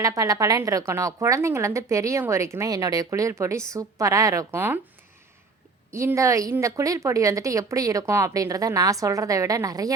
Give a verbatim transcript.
பல பல பலன் இருக்கணும். குழந்தைங்கள்லேருந்து பெரியவங்க வரைக்குமே என்னுடைய குளியல் பொடி சூப்பராக இருக்கும். இந்த இந்த குளியல் பொடி வந்துட்டு எப்படி இருக்கும் அப்படின்றத நான் சொல்கிறத விட நிறைய